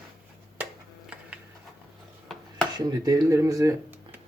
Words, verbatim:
Şimdi derilerimizi